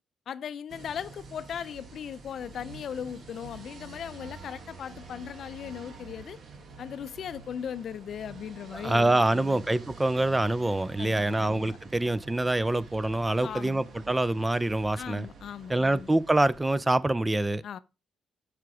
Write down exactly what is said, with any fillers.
அத இந்தந்த அளவுக்கு போட்டா அது எப்படி இருக்கும்? அந்த தண்ணி எவ்வளோ ஊத்தணும்? அப்படின்ற மாரி அவங்க எல்லாம் கரெக்ட்டா பார்த்து பண்றனாலயோ என்னவோ தெரியாது. அந்த ருசி அது கொண்டு வந்துருது அப்படின்ற மாரி அதான் அனுபவம். சொல்லுவேன். கைப்பக்குவங்கிறது அனுபவம் இல்லையா? ஏன்னா கண்டிப்பா, அவங்களுக்கு கண்டிப்பா. தெரியும். சின்னதா எவ்வளோ போடணும்? அளவுக்கு அதிகமா ஆமா. போட்டாலும் அது மாறிரும் வாசனை. ஆமா, ஆமா, சில நேரம் ஆமா. தூக்கலா இருக்கும்போது சாப்பிட முடியாது. ஆ.